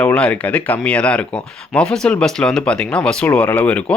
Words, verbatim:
அளவுலாம் இருக்காது, கம்மியாக தான் இருக்கும். மஃபசல் பஸ்ஸில் வந்து பார்த்திங்கன்னா வசூல் ஓரளவு இருக்கும்.